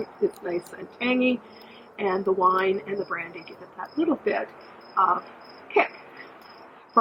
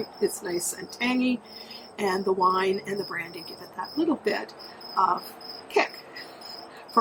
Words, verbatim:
It's nice and tangy, and the wine and the brandy give it that little bit of kick.